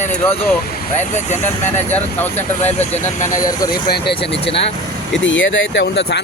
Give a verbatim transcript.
నేను ఈరోజు railway general manager, south central railway general మేనేజర్కు representation ఇచ్చిన. ఇది ఏదైతే ఉందో